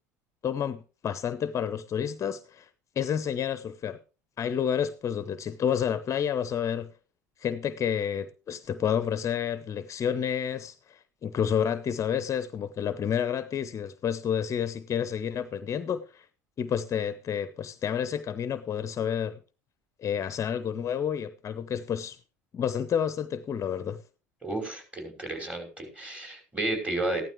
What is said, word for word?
toman bastante para los turistas es enseñar a surfear. Hay lugares pues donde si tú vas a la playa vas a ver gente que pues, te puede ofrecer lecciones, incluso gratis a veces, como que la primera gratis y después tú decides si quieres seguir aprendiendo y pues te, te, pues, te abre ese camino a poder saber eh, hacer algo nuevo y algo que es pues bastante, bastante cool, la verdad. Uf, qué interesante. Ve, te iba a,